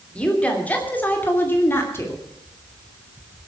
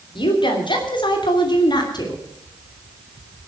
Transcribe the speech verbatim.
You've done just as I told you not to.